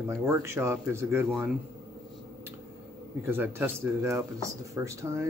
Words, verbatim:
My workshop is a good one because I've tested it out, but this is the first time.